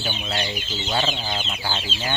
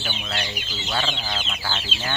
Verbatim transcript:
Sudah mulai keluar uh, mataharinya.